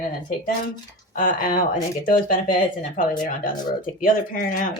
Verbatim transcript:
and then take them uh, out and then get those benefits, and then probably later on down the road take the other parent out.